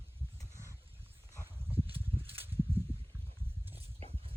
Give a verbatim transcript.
(no speech)